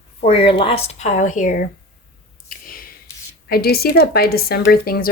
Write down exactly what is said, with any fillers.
for your last pile here, I do see that by December things are